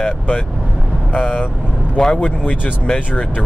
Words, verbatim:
that, but uh, why wouldn't we just measure it directly?